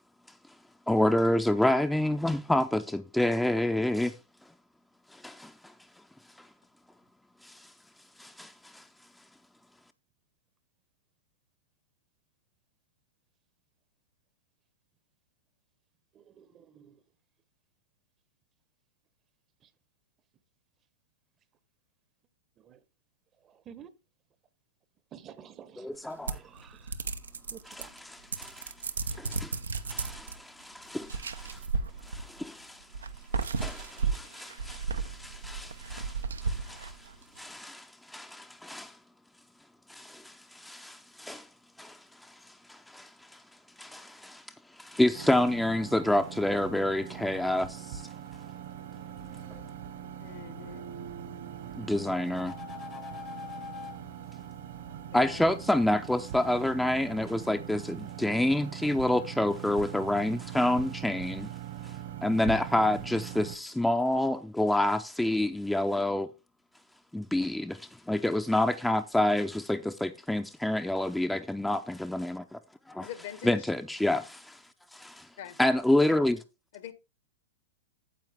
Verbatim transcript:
Orders arriving from Papa today. Mm-hmm. These stone earrings that dropped today are very K S designer. I showed some necklace the other night, and it was like this dainty little choker with a rhinestone chain. And then it had just this small, glassy, yellow bead. Like, it was not a cat's eye. It was just like this like transparent yellow bead. I cannot think of the name of it. Is it vintage? Vintage, yes. Okay. And literally... I think...